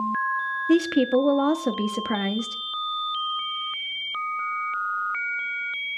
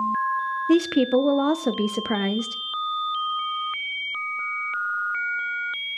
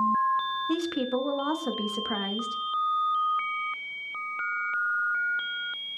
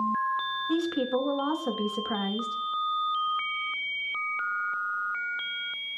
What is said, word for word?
These people will also be surprised.